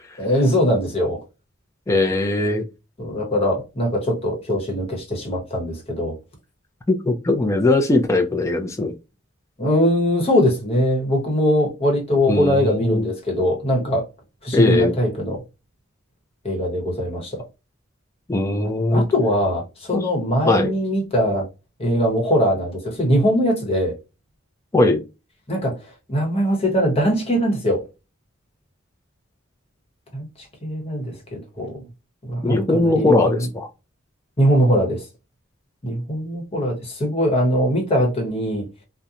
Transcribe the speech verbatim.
えーそうなんですよ。えー、だから、なんかちょっと拍子抜けしてしまったんですけど、結構珍しいタイプの映画ですね。うーん、そうですね。僕も割とうホラー映画見るんでん。すけど、なんか不思議なタイええプの映画でございました。うあーん。とは、その前はい。に見た映画もホラーなんですよ。それ日本のやつで、はい。なんか名前忘れたら団地系なんですよ。団地系なんですけど、うわあ日るかな、本のホリンク。ラーですか？日本のホラーです。日本のホラーですごい、あの、見た後に、